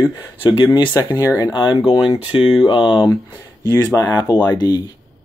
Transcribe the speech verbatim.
So give me a second here, and I'm going to um, use my Apple I D.